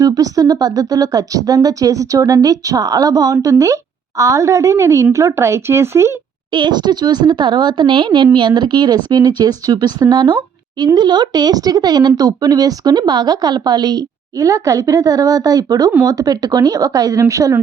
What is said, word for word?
చూపిస్తున్న పద్ధతిలో ఖచ్చితంగా చేసి చూడండి, చాలా బాగుంటుంది. ఆల్రెడీ నేను ఇంట్లో ట్రై చేసి టేస్ట్ చూసిన తర్వాతనే నేను మీ అందరికీ ఈ రెసిపీని చేసి చూపిస్తున్నాను. ఇందులో టేస్ట్కి తగినంత ఉప్పుని వేసుకుని బాగా కలపాలి. ఇలా కలిపిన తర్వాత ఇప్పుడు మూత పెట్టుకొని ఒక ఐదు నిమిషాలు